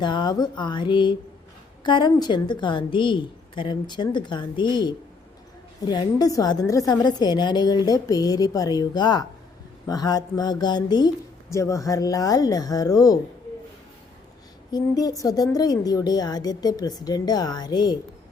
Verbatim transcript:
പിതാവ് ആര്? കരംചന്ദ് ഗാന്ധി. കരംചന്ദ് ഗാന്ധി. രണ്ട് സ്വാതന്ത്ര്യ സമര സേനാനികളുടെ പേര് പറയുക. മഹാത്മാഗാന്ധി, ജവഹർലാൽ നെഹ്റു. ഇന്ത്യ സ്വതന്ത്ര ഇന്ത്യയുടെ ആദ്യത്തെ പ്രസിഡന്റ് ആര്?